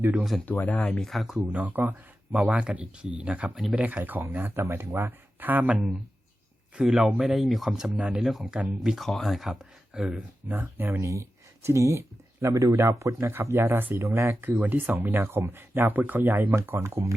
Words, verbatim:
ดูดวงส่วนตัวได้มีค่าครูเนาะก็มาว่ากันอีกทีนะครับอันนี้ไม่ได้ขายของนะแต่หมายถึงว่าถ้ามันคือเราไม่ได้มีความชำนาญในเรื่องของการวิเคราะห์นะครับเออนะในวันนี้ทีนี้เรามาดูดาวพุธนะครับย้ายราศีดวงแรกคือวันที่สองมีนาคมดาวพุธเขาย้ายมังกรกุม